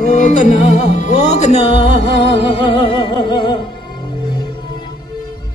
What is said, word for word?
Huwag ka na, huwag ka na.